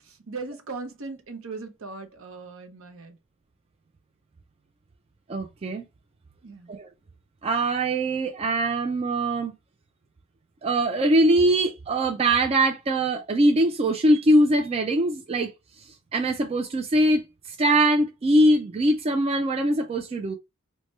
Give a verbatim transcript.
There's this constant intrusive thought uh, in my head. Okay. Yeah. I am uh, uh, really uh, bad at uh, reading social cues at weddings. Like, am I supposed to sit, stand, eat, greet someone? What am I supposed to do?